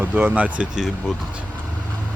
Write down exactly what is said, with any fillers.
О дванадцятій будуть